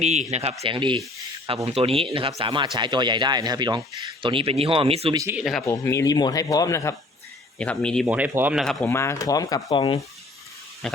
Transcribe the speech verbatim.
ดีนะครับแสงดีครับผมตัวนี้นะครับสามารถฉายจอใหญ่ได้นะครับพี่น้องตัวนี้เป็นยี่ห้อมิตซูบิชินะครับผมมีรีโมทให้พร้อมนะครับนี่ครับมีรีโมทให้พร้อมนะครับผมมาพร้อมกับกล่อง